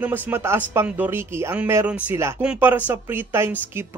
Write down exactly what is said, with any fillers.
na mas mataas pang Doriki ang meron sila kumpara sa free time skip